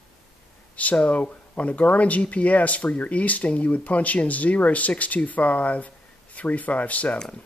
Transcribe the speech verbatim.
So on a Garmin G P S for your easting, you would punch in zero six two five three five seven.